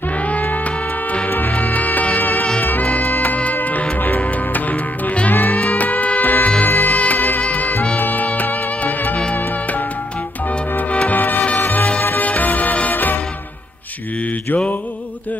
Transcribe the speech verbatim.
Si yo te